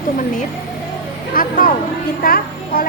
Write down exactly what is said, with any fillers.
satu menit atau kita oleh